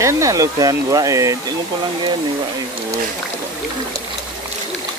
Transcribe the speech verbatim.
Enak loh kan, buat eh, tengok pulang gini, buat ibu.